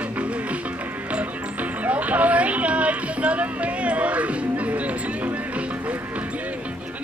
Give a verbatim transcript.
Oh, how are you guys? Another friend.